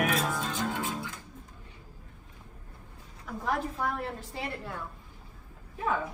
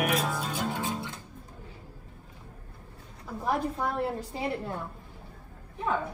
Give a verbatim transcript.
I'm glad you finally understand it now. Yeah.